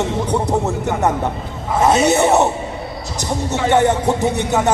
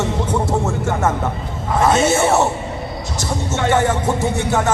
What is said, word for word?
고통은 끝난다. 아니에요. 천국 가야 고통이 끝나.